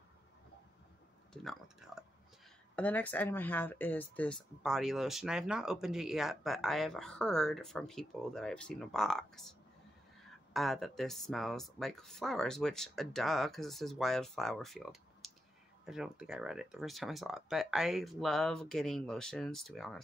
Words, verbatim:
Did not want the palette. And the next item I have is this body lotion. I have not opened it yet, but I have heard from people that I've seen a box uh, that this smells like flowers, which, uh, duh, because this is Wildflower Field. I don't think I read it the first time I saw it, but I love getting lotions, to be honest.